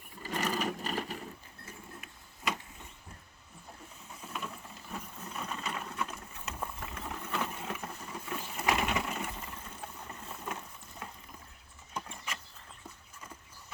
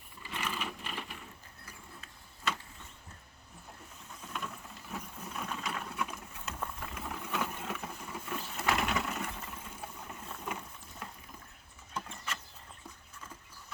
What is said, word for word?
(no speech)